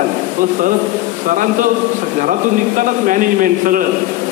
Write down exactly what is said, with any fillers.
पण सर सरांचं घरातून निघतानाच मॅनेजमेंट सगळं